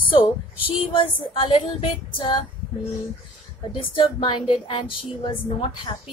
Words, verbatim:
So she was a little bit uh, disturbed minded, and she was not happy